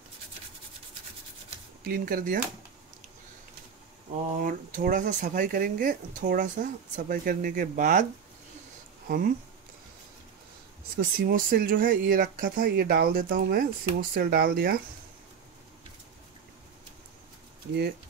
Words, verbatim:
Clean कर दिया और थोड़ा सा सफाई करेंगे। थोड़ा सा सफाई करने के बाद हम इसको सीमोसेल जो है ये रखा था ये डाल देता हूँ मैं। सीमोसेल डाल दिया, ये